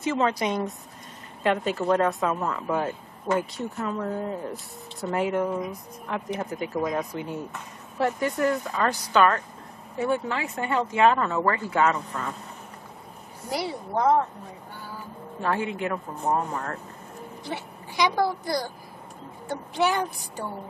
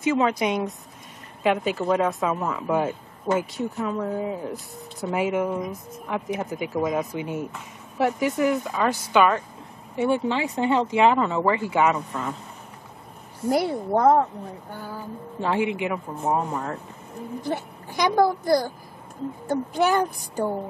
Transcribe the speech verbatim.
few more things. Got to think of what else I want, but like cucumbers, tomatoes. I have to think of what else we need. But this is our start. They look nice and healthy. I don't know where he got them from. Maybe Walmart. Um, no, he didn't get them from Walmart. How about the the brand store?